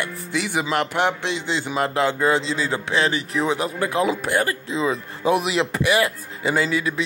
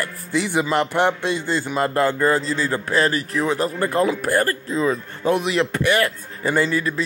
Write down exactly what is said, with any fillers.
These are my puppies. These are my dog girls. You need a pedicure. That's what they call them, pedicures. Those are your pets, and they need to be